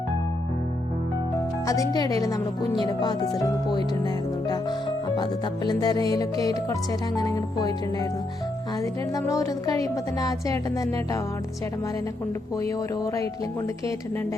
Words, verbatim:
അതിൻ്റെ ഇടയിൽ നമ്മുടെ കുഞ്ഞിൻ്റെ പാദസരം പോയിട്ടുണ്ടായിരുന്നു കേട്ടോ. അപ്പോൾ അത് തപ്പലും തിരയിലൊക്കെ ആയിട്ട് കുറച്ച് നേരം അങ്ങനെ അങ്ങനെ പോയിട്ടുണ്ടായിരുന്നു. അതിൻ്റെ ഇടയിൽ നമ്മൾ ഓരോന്ന് കഴിയുമ്പോൾ തന്നെ ആ ചേട്ടൻ തന്നെ കേട്ടോ, അവിടുത്തെ ചേട്ടന്മാർ എന്നെ കൊണ്ടുപോയി ഓരോ റൈഡിലും കൊണ്ട് കയറ്റുന്നുണ്ടായിരുന്നു.